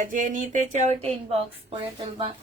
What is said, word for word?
যে নিতে চাও এটা ইনবক্স করে ফেলবা।